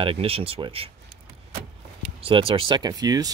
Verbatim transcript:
that ignition switch. So that's our second fuse.